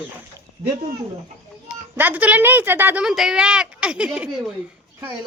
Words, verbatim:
देतो तुला. दादू तुला न्यायचं. दादू म्हणतोय वॅक. खायला